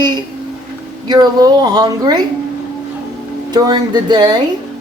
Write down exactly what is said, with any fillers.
You're a little hungry during the day.